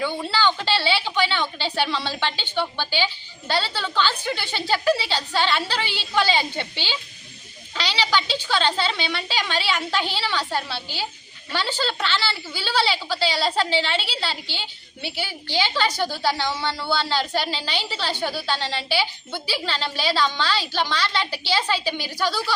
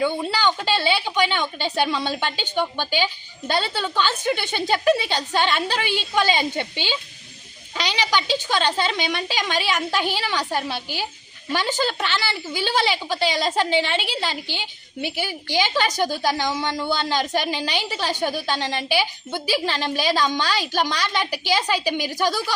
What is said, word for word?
ఉన్నా ఒకటే లేకపోయినా ఒకటే సార్. మమ్మల్ని పట్టించుకోకపోతే దళితులు కాన్స్టిట్యూషన్ చెప్పింది కదా సార్ అందరూ ఈక్వలే అని చెప్పి, అయినా పట్టించుకోరా సార్? మేమంటే మరి అంత హీనమా సార్? మాకి మనుషుల ప్రాణానికి విలువ లేకపోతే ఎలా సార్? నేను అడిగిన దానికి మీకు ఏ క్లాస్ చదువుతానమ్మా నువ్వు అన్నారు సార్. నేను నైన్త్ క్లాస్ చదువుతానంటే బుద్ధి జ్ఞానం లేదా అమ్మా? ఇట్లా మాట్లాడితే కేసు అయితే మీరు చదువుకో